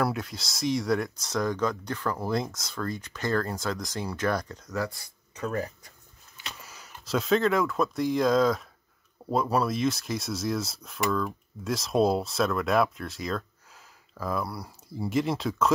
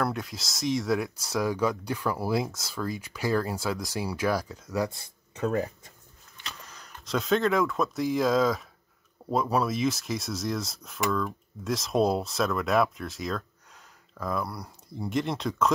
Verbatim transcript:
if you see that it's uh, got different lengths for each pair inside the same jacket. That's correct. So I figured out what the uh, what one of the use cases is for this whole set of adapters here. Um, you can get into clip